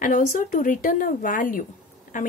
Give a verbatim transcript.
and also to return a value. I mean